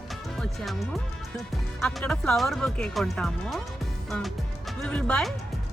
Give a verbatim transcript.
వచ్చాము. అక్కడ flower bouquet కొంటాము. We will buy